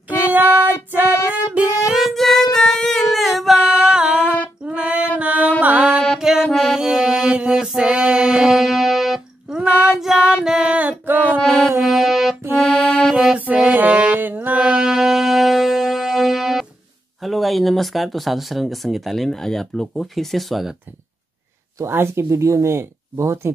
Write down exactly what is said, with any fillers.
किया चल भीज गइल बा नैनवा के नीर से ना जाने कौन पीर से ना। हेलो गाइस, नमस्कार। तो साधु शरण के संगीतालय में आज आप लोग को फिर से स्वागत है। तो आज के वीडियो में बहुत ही